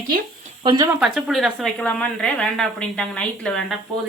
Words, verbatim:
இன்னைக்கு கொஞ்சமாக பச்சை புளி ரசம் வைக்கலாமான்றேன், வேண்டாம் அப்படின்ட்டாங்க. நைட்டில் வேண்டாம் போதும்